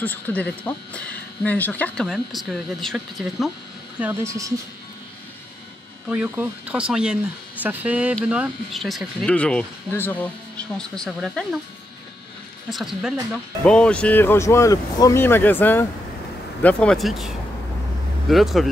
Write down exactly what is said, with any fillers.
surtout des vêtements. Mais je regarde quand même parce qu'il y a des chouettes petits vêtements. Regardez ceci. Pour Yoko, trois cents yens. Ça fait, Benoît, je te laisse calculer. deux euros. deux euros. Je pense que ça vaut la peine, non? Elle sera toute belle là-dedans. Bon, j'ai rejoint le premier magasin d'informatique de notre ville.